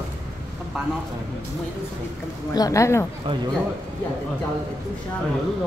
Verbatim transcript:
Lọt đó rồi.